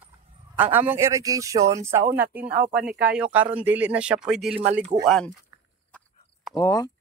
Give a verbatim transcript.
ang among irrigation sa una tinaw pa ni kayo karon dili na siya pwede maliguan. Oh,